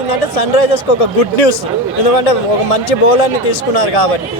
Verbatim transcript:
అంటే సన్ రైజర్స్కి ఒక good news, ఎందుకంటే ఒక మంచి బౌలర్ని తీసుకున్నారు కాబట్టి.